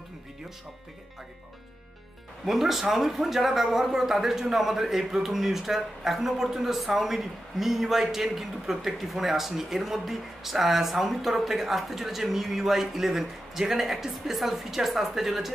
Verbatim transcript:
নতুন ভিডিও সব থেকে আগে পাওয়ার জন্য। বন্ধুরা, শাওমি ফোন যারা ব্যবহার করো তাদের জন্য আমাদের এই প্রথম নিউজটা। এখনো পর্যন্ত শাওমি মি ইউআই টেন কিন্তু প্রত্যেকটি ফোনে আসেনি। এর মধ্যেই শাওমির তরফ থেকে আসতে চলেছে মি ইউআই ইলেভেন, যেখানে একটি স্পেশাল ফিচার্স আসতে চলেছে